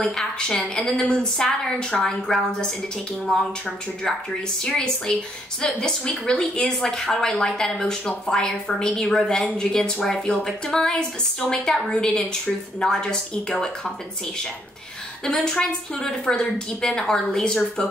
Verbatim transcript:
action, and then the Moon-Saturn trine grounds us into taking long-term trajectories seriously. So that this week really is like, how do I light that emotional fire for maybe revenge against where I feel victimized, but still make that rooted in truth, not just egoic compensation. The Moon trines Pluto to further deepen our laser focus